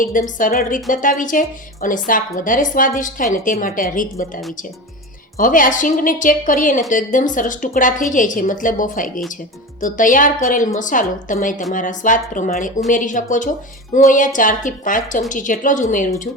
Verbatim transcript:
એકદમ સરળ રીત બતાવી છે અને શાક વધારે સ્વાદિષ્ટ થાય ને તે માટે આ રીત બતાવી છે. હવે આ શીંગને ચેક કરીએ ને તો એકદમ સરસ ટુકડા થઈ જાય છે, મતલબ બફાઈ ગઈ છે. તો તૈયાર કરેલ મસાલો તમે તમારા સ્વાદ પ્રમાણે ઉમેરી શકો છો. હું અહીંયા ચારથી પાંચ ચમચી જેટલો જ ઉમેરું છું.